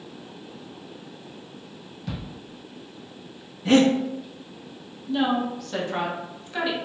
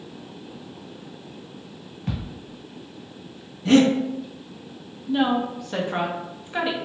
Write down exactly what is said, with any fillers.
"No," said Trot. "Scotty."